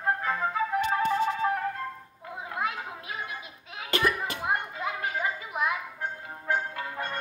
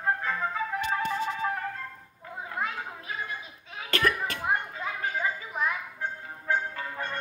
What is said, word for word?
Por mais humilde que seja, não há lugar melhor que o lar.